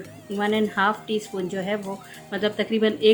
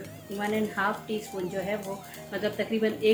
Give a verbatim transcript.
one and half tea spoon जो है वो मतलब तकरीबन एक